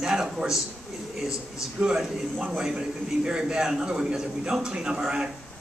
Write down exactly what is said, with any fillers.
That, of course, is, is good in one way, but it could be very bad in another way, because if we don't clean up our act,